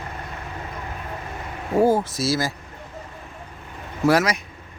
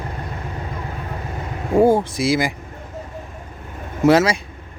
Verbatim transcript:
โอ้สีไหมเหมือนไหม